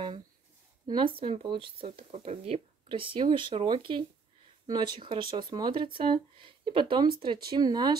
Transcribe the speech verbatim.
У нас с вами получится вот такой подгиб. Красивый, широкий. Он очень хорошо смотрится. И потом строчим наш